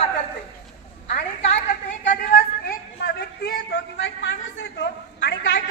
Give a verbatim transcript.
करते आणि काय करते एका दिवस एक व्यक्ती येतो किंवा एक माणूस येतो आणि काय